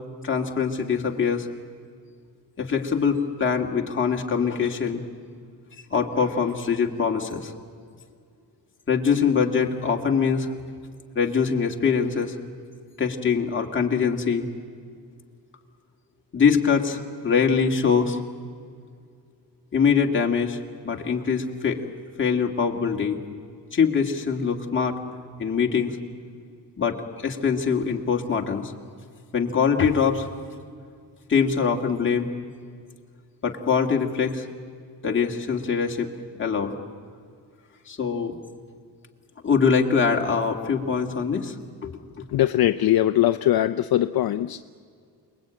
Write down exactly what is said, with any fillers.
transparency disappears, a flexible plan with honest communication outperforms rigid promises. Reducing budget often means reducing experiences, testing, or contingency. These cuts rarely shows immediate damage but increase fa- failure probability. Cheap decisions look smart in meetings but expensive in postmortems. When quality drops, teams are often blamed, but quality reflects the decision's leadership alone. So, would you like to add a few points on this? Definitely, I would love to add the further points.